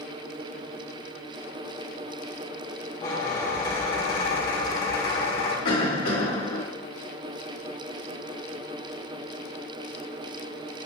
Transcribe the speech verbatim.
(no speech)